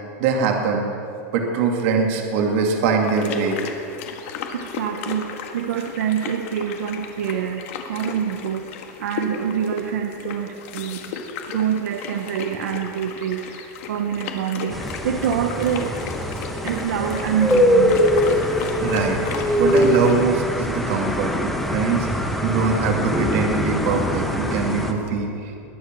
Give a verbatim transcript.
They happen, but true friends always find their way. Exactly, because friends is based on care, not on ego, and real friends don't don't let temporary anger break permanent bonding. They talk uh, in loud and meaningful. Right. What I love most is the comfort. Friends, you don't have to pretend to be perfect. You can be goofy,